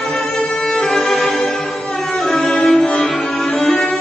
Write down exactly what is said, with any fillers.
(no speech)